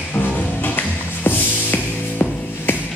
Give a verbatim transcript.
(no speech)